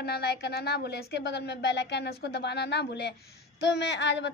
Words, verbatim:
करना, लाइक करना ना भूले, इसके बगल में बेल आइकन है उसको दबाना ना भूले। तो मैं आज